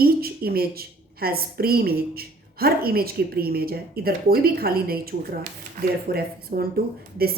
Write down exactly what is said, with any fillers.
Each image has pre image, her image की pre image है, इधर कोई भी खाली नहीं छूट रहा। Therefore F is on to this